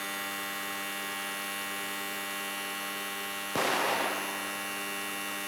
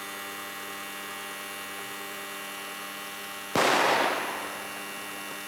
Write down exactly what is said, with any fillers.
(no speech)